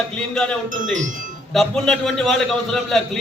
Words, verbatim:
Clean గానే ఉంటుంది. డబ్బున్నటువంటి వాళ్ళకి అవసరం లేదు.